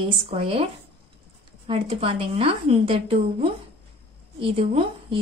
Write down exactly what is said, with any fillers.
a square. அடுத்து பாத்தீங்கன்னா இந்த two இதுவும்